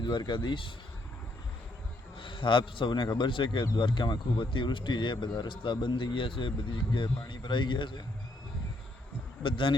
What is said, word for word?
દ્વારકાધીશ. આપ સૌને ખબર છે કે દ્વારકામાં ખૂબ અતિવૃષ્ટિ છે, બધા રસ્તા બંધ થઈ ગયા છે, બધી જગ્યાએ પાણી ભરાઈ ગયા છે. બધાની